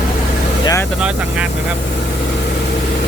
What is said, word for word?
เดี๋ยวให้ตาน้อยสั่งงานก่อนครับ